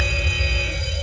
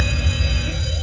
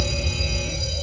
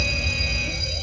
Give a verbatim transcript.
(no speech)